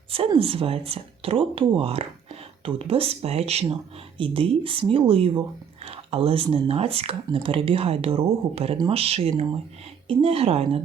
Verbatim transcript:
Це називається тротуар. Тут безпечно, йди сміливо. Але зненацька не перебігай дорогу перед машинами і не грай на